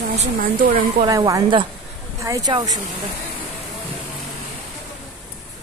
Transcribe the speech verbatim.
还是蛮多人过来玩的，拍照什么的。